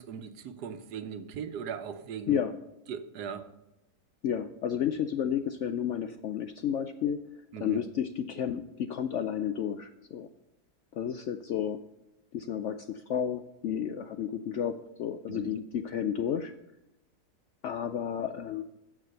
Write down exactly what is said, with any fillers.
um die Zukunft wegen dem Kind oder auch wegen... Ja. Die, ja. Ja, also wenn ich jetzt überlege, es wäre nur meine Frau und ich zum Beispiel, dann mhm. wüsste ich, die, Cam, die kommt alleine durch. So. Das ist jetzt so, die ist eine erwachsene Frau, die hat einen guten Job, so. Also die, die käme durch. Aber ähm,